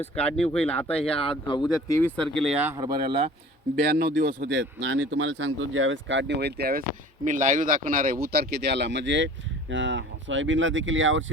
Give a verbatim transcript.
काढणी होईल. आता ह्या उद्या तेवीस तारखेला या हरभऱ्याला ब्याण्णव दिवस होते आणि तुम्हाला सांगतो ज्यावेळेस काढणी होईल त्यावेळेस मी लाईव्ह दाखवणार आहे उतार किती आला. म्हणजे सोयाबीनला देखील यावर्षी